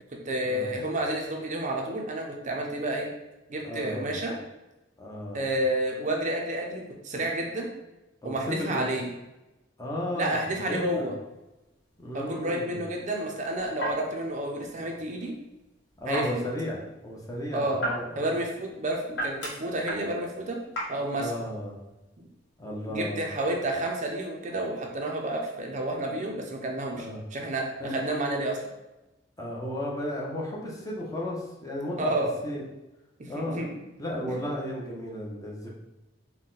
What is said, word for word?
كنت هم عايزين يصدروا بايديهم على طول، انا كنت عملت ايه بقى، ايه جبت اه قماشه اه أه واجري اجري اجري، كنت سريع جدا او ومحذفها تحط. عليه. لا اه احذفها عليه هو، فهمتك. اكون قريب منه مم. جدا، بس انا لو قربت منه او لسه همد ايدي اه هو هيخلص. سريع، هو سريع اه اه. برمي فوت برف... كانت فوطه هي، برمي فوطه او ماسكه. اه جبت الله. حوالي بتاع خمسه ليهم كده وحطيناها بقى في اللي هو احنا بيهم، بس ما كلناهمش، اه مش احنا اخدناهم معانا ليه اصلا. آه هو بقى هو حب الصيد وخلاص، يعني متعة اه الصيد. اه لا والله، أيام جميلة الذكرى.